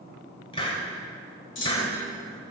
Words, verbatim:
(no speech)